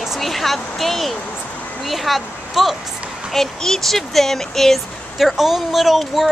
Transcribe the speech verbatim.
So we have games, we have books, and each of them is their own little world.